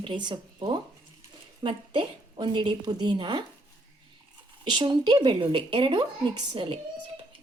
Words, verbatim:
ಕೊತ್ತಂಬರಿ ಸೊಪ್ಪು ಮತ್ತು ಒಂದಿಡಿ ಪುದೀನ, ಶುಂಠಿ ಬೆಳ್ಳುಳ್ಳಿ ಎರಡು ಮಿಕ್ಸಲ್ಲಿ